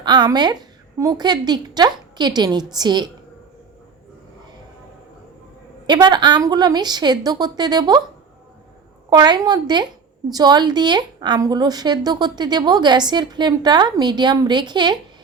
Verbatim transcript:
আমের মুখের দিকটা কেটে নিচ্ছে। এবার আমগুলো আমি সেদ্ধ করতে দেব। কড়াইয়ের মধ্যে জল দিয়ে আমগুলো সেদ্ধ করতে দেব। গ্যাসের ফ্লেমটা মিডিয়াম রেখে